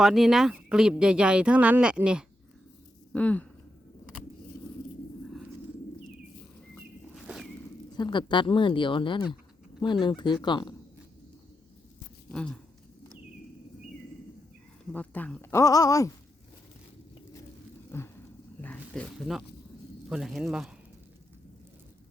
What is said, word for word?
ตอนนี้นะกลีบใหญ่ๆทั้งนั้นแหละเนี่ยอืมฉันก็ตัดมือเดียวแล้วเนี่ยมือหนึ่งถือกล่องอืมบ่ตั้งโอ้โอ้ยหลายเติบเนาะคนละเห็นบ่